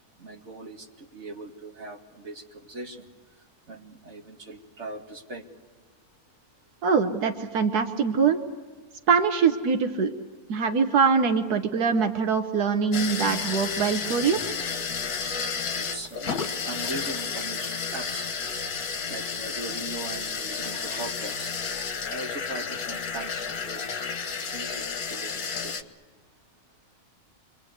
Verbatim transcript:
My goal is to be able to have a basic conversation when I eventually travel to Spain. Oh, that's a fantastic goal. Spanish is beautiful. Have you found any particular method of learning that work well for you? So I'm using a combination of apps like uh, Duolingo and listening to podcasts. I also try to spend time on those things that motivate me.